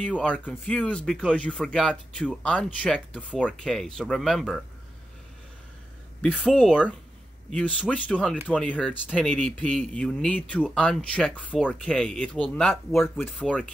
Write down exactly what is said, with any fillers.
you are confused because you forgot to uncheck the four K. So remember, before you switch to one hundred twenty hertz ten eighty p, you need to uncheck four K. It will not work with four K.